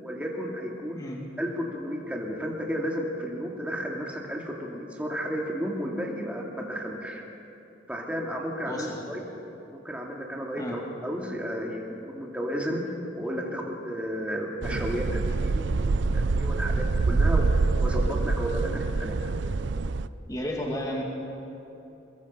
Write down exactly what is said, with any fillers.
وليكن هيكون ألف وثمانمائة كالوري، فانت كده لازم في اليوم تدخل لنفسك ألف وثمانمائة سعر حراري في اليوم، والباقي يبقى ما تدخلوش. فهتعمل ممكن اعمل لك دايت، ممكن اعمل لك انا دايت لو عاوز يكون متوازن، واقول لك تاخد نشويات والحاجات دي كلها، واظبط لك وجباتك الثلاثه. يا ريت والله يعني